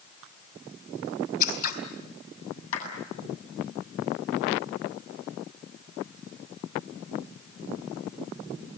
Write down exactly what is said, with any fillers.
(no speech)